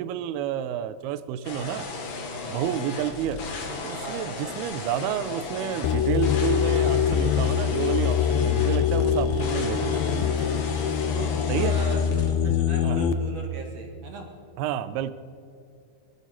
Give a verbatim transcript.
Choice question हो ना, बहुविकल्पीय, उसमें जिसमें ज़्यादा उसमें डिटेल में आंसर लिखा हो ना, ये वाली ऑप्शन मुझे लगता है उस ऑप्शन में सही है। कैसे है ना? हाँ बिल्कुल।